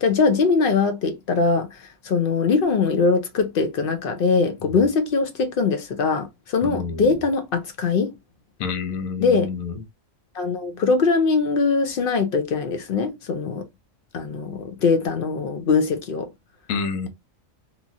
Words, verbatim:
じゃあ、じゃあジェミナイはって言ったら、その理論をいろいろ作っていく中で、こう分析をしていくんですが、そうのデータん。の扱いうで、ん。あの、プログラミングしないといけないんですね。その、あの、データの分析を。うん。